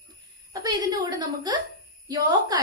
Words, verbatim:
അപ്പൊ ഇതിന്റെ കൂടെ നമുക്ക് യോക്ക്